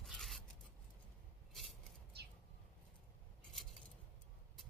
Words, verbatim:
(no speech)